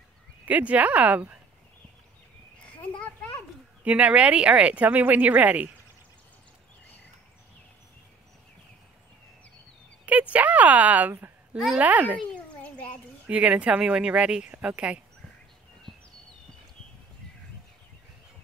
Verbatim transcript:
Good job. I'm not ready. You're not ready? All right, tell me when you're ready. Good job. Love it. You when ready. You're going to tell me when you're ready? Okay.